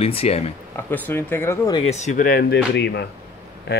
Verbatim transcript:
insieme a questo integratore che si prende prima.